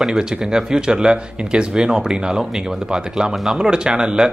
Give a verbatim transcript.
பண்ணி வச்சுக்கோங்க. ஃபியூச்சரில் இன்கேஸ் வேணும் அப்படின்னாலும் நீங்கள் வந்து பார்த்துக்கலாம். நம்மளோட சேனலில்